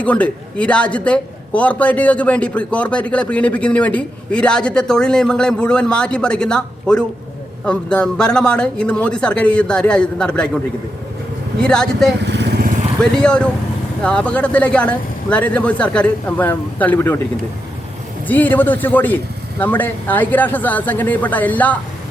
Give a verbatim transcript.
കൊണ്ട് ഈ രാജ്യത്തെ കോർപ്പറേറ്റുകൾക്ക് വേണ്ടി കോർപ്പറേറ്റുകളെ പ്രീണിപ്പിക്കുന്നതിന് വേണ്ടി ഈ രാജ്യത്തെ തൊഴിൽ നിയമങ്ങളെ മുഴുവൻ മാറ്റിപ്പറിക്കുന്ന ഒരു ഭരണമാണ് ഇന്ന് മോദി സർക്കാർ ഈ രാജ്യത്ത് നടപ്പിലാക്കിക്കൊണ്ടിരിക്കുന്നത്. ഈ രാജ്യത്തെ വലിയ ഒരു അപകടത്തിലേക്കാണ് നരേന്ദ്രമോദി സർക്കാർ തള്ളിവിട്ടുകൊണ്ടിരിക്കുന്നത്. ജി ഇരുപത് ഉച്ചകോടിയിൽ നമ്മുടെ ഐക്യരാഷ്ട്ര സംഘടനയിൽപ്പെട്ട എല്ലാ